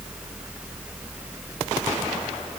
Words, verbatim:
(no speech)